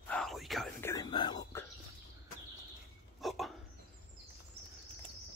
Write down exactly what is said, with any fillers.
Oh, look, you can't even get in there, look. Oh.